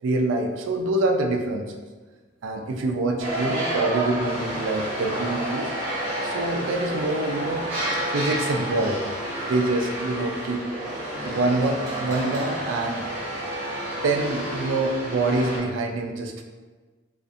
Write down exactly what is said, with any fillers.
real life. So those are the differences. And if you watch good Bollywood movies like Telugu movies, so there is no you know physics involved. They just you know keep one one one man and ten you know bodies behind him just